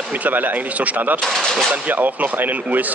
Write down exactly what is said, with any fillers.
mittlerweile eigentlich zum Standard. Und dann hier auch noch einen U S